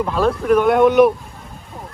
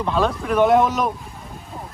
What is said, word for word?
ভালো স্পিডে দলে বললো